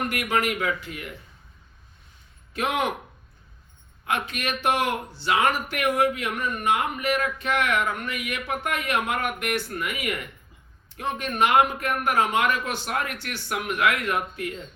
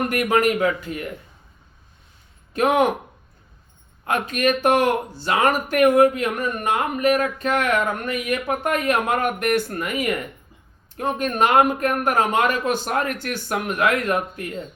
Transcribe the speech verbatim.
ਦੀ ਬਣੀ बैठी है। क्यों? अब ये तो जानते हुए भी हमने नाम ले रखा है और हमने ये पता ये हमारा देश नहीं है, क्योंकि नाम के अंदर हमारे को सारी चीज समझाई जाती है।